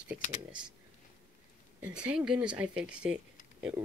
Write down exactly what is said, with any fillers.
fixing this. And thank goodness I fixed it. It